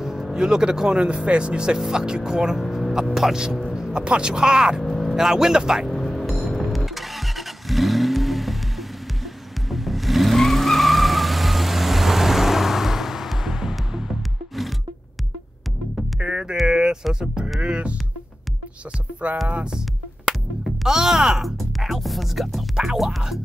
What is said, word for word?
You look at the corner in the face and you say, fuck you, corner. I punch you. I punch you hard, and I win the fight. Hey there, sassafras, sassafras. Ah! Alpha's got the power.